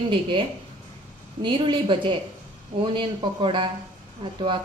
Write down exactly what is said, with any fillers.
ತಿಂಡಿಗೆ ನೀರುಳ್ಳಿ ಬಜೆ, ಓನಿಯನ್ ಪಕೋಡ ಅಥವಾ